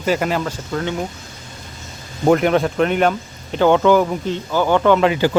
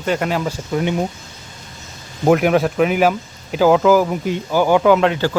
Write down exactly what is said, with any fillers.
তো এখানে আমরা সেট করে নিব, বোল্টটি আমরা সেট করে নিলাম। এটা অটো এবং কি অটো আমরা ডিটেক্ট